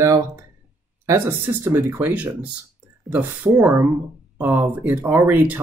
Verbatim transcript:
Now, as a system of equations, the form of it already tells